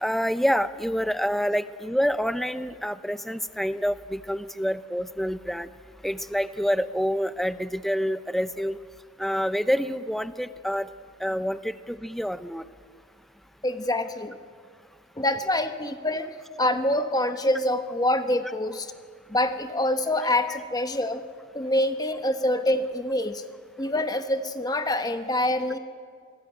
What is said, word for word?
Uh, yeah, your uh, like your online uh, presence kind of becomes your personal brand. It's like your own uh, digital resume, uh, whether you want it or uh, want it to be or not. Exactly. That's why people are more conscious of what they post, but it also adds a pressure to maintain a certain image, even if it's not a entirely.